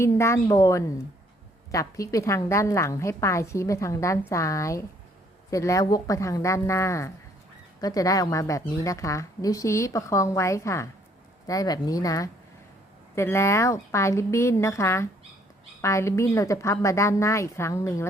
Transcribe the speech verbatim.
จิ้นด้านบนจับพลิกไปทางด้านหลังให้ปลายชี้ไปทางด้านซ้ายเสร็จแล้ววกไปทางด้านหน้าก็จะได้ออกมาแบบนี้นะคะนิ้วชี้ประคองไว้ค่ะได้แบบนี้นะเสร็จแล้วปลายริบบิ้นนะคะปลายริบบิ้นเราจะพับมาด้านหน้าอีกครั้งหนึ่ง